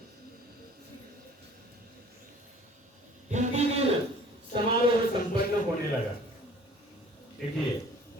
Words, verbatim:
हिंदी दिन समारोह संपन्न होने लगा। देखिए